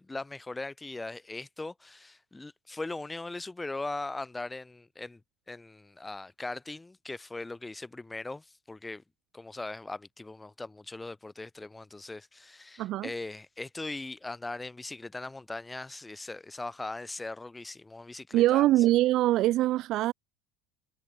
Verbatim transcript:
las mejores actividades. Esto l- fue lo único que le superó a andar en, en, en ah, karting, que fue lo que hice primero, porque como sabes, a mi tipo me gustan mucho los deportes extremos, entonces Ajá. eh, esto y andar en bicicleta en las montañas, esa, esa bajada de cerro que hicimos en Dios bicicleta. mío, esa bajada.